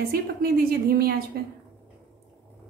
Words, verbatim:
ऐसे ही पकने दीजिए धीमी आंच पे।